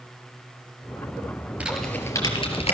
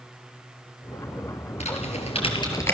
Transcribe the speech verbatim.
(no speech)